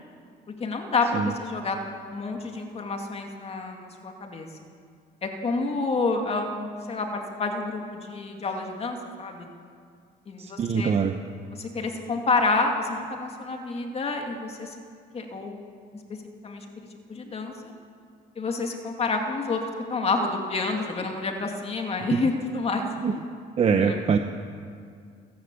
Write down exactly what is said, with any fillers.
Porque não dá pra Sim. você jogar um monte de informações na na sua cabeça. É como, hã, sei lá, participar de um grupo de de aula de dança, sabe. E Sim, você claro. você querer se comparar, você nunca dançou na vida e você se que ou especificamente aquele tipo de dança, e você se comparar com os outros que estão lá rodopiando, jogando a mulher pra cima e tudo mais. É, É. faz